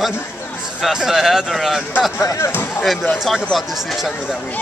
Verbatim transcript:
As fast as I had to run. And uh, talk about this, the excitement of that win.